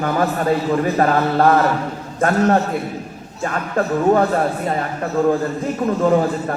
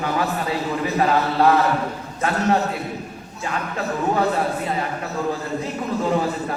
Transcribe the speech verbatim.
নামাজ আদায় করবে তারা আল্লাহর জান্নাতের যে আটটা দরওয়াজা আছে, আটটা দরওয়াজার যে কোনো দরওয়াজা